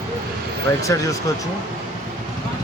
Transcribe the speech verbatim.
Right side చూసుకోవచ్చు.